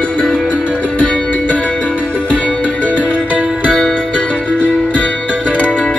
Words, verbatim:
(no speech)